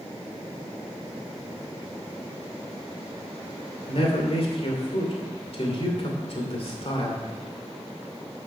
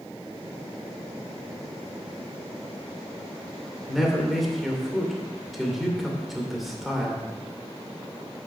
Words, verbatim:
Never lift your foot till you come to the stile.